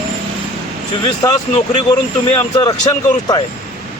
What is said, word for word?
चोवीस तास नोकरी करून तुम्ही आमचं रक्षण करताय,